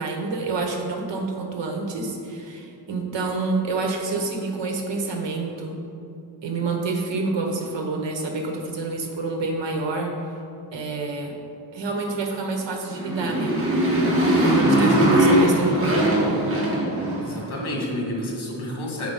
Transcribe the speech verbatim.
ainda, eu acho que não tanto quanto antes. Então, eu acho que se eu seguir com esse pensamento e me manter firme, como você falou, né? Saber que eu tô fazendo isso por um bem maior, é, realmente vai ficar mais fácil de lidar, né? Exatamente, amiga, você super consegue.